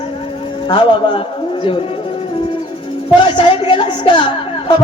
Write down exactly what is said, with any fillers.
हा बाबा जेवण. परत शाळेत गेलास का?